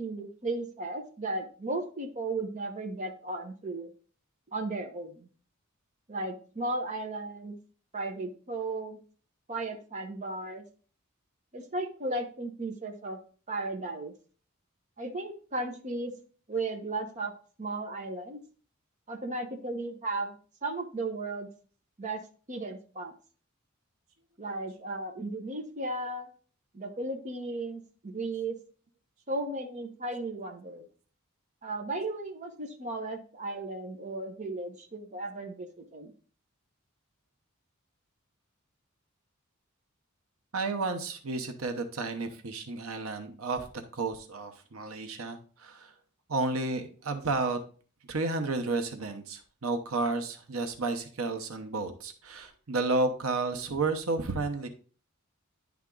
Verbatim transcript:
in places that most people would never get onto on their own, like small islands, private coves, quiet sandbars. It's like collecting pieces of paradise. I think countries with lots of small islands automatically have some of the world's best hidden spots, like uh, Indonesia, the Philippines, Greece, so many tiny wonders. Uh, by the way, what's the smallest island or village you've ever visited? I once visited a tiny fishing island off the coast of Malaysia. Only about three hundred residents, no cars, just bicycles and boats. The locals were so friendly.